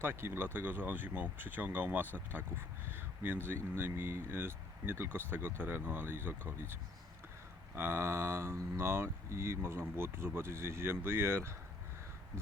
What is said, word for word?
takim, dlatego że on zimą przyciągał masę ptaków, między innymi nie tylko z tego terenu, ale i z okolic. No i można było tu zobaczyć zięby jer,